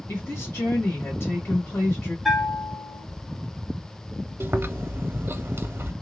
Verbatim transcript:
If this journey had taken place during